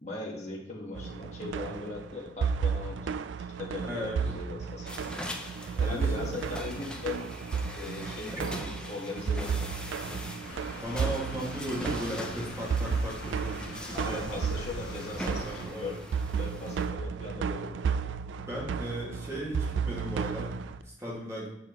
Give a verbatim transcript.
Bayağı zevkli bir maçtı. Şeylerden gol attı. Akbaba oldu. İşte dönem yapıyordu esas. Herhalde Galatasaray tarihinin en şey organize maçı. Ama o kontrol oyunu böyle herkes fark fark fark oluyor. Ama paslaşıyorlar. Ceza sahasında böyle paslaşıyorlar. Ben e, şey gitmedim bu arada. Stadyumdaydım.